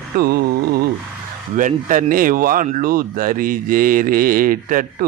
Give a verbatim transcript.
వెంటనే వాండ్లు దరిజేరేటట్టు